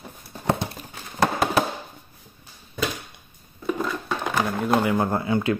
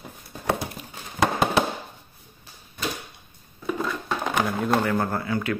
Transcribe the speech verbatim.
Dan itu memang empty